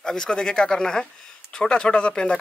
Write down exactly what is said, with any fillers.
अब इसको देखिए क्या करना है, छोटा छोटा सा पेंदा